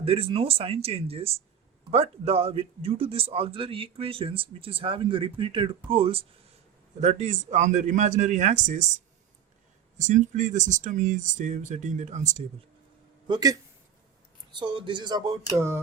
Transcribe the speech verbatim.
there is no sign changes, but the due to this auxiliary equations which is having a repeated poles that is on the imaginary axis, simply the system is stable, setting that unstable. Okay, so this is about uh,